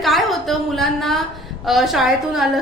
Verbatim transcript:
काय होतं मुलांना शाळेतून आलं